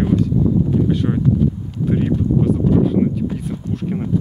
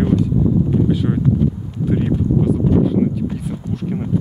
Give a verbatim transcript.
Небольшой трип по заброшенным теплицам Пушкина.